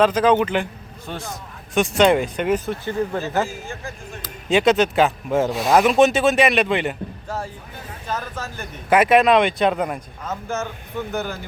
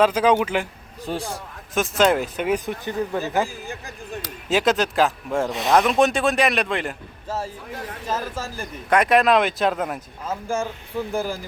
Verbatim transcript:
सरचं गाव कुठलं? सुस सुसचं आहे. सगळे सुसचीच बरे का? एकच आहेत का? बरं बरं. अजून कोणते कोणते आणलेत बैल? चारच आणले. काय काय नाव आहे चार जणांचे? आमदार, सुंदर आणि